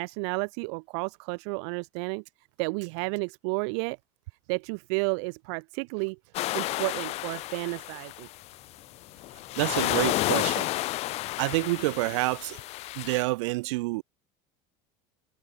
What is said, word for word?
nationality or cross-cultural understanding that we haven't explored yet that you feel is particularly important for fantasizing? That's a great question. I think we could perhaps delve into